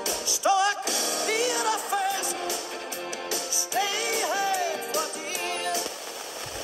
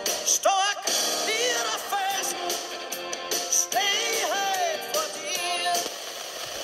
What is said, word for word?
Stort bliver der fest.